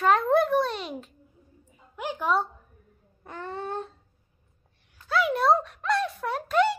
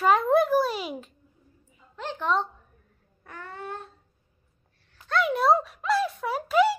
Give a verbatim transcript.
Try wiggling. Wiggle. Uh, I know. My friend Pig